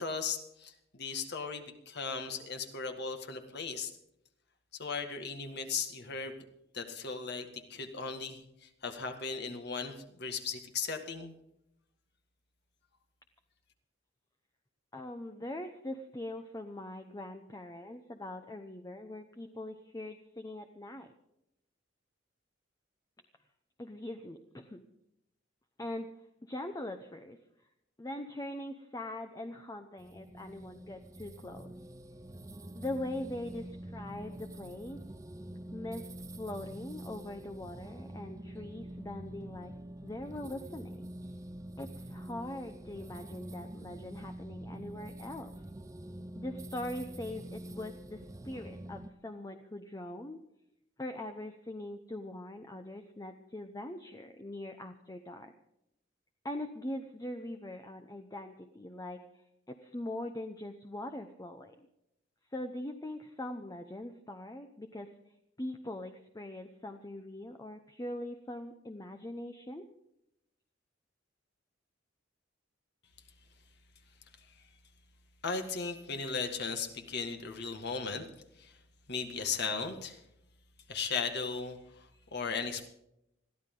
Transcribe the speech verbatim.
trust the story becomes inspirable from the place. So, are there any myths you heard that feel like they could only have happened in one very specific setting? Um, there's this tale from my grandparents about a river where people heard singing at night. Excuse me. And gentle at first, then turning sad and haunting if anyone got too close. The way they describe the place, mist floating over the water and trees bending like they were listening. It's hard to imagine that legend happening anywhere else. The story says it was the spirit of someone who drowned, forever singing to warn others not to venture near after dark. And it gives the river an identity, like it's more than just water flowing. So, do you think some legends start because people experience something real or purely from imagination? I think many legends begin with a real moment, maybe a sound, a shadow, or an